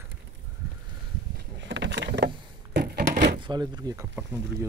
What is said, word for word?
Фали другия капак на другия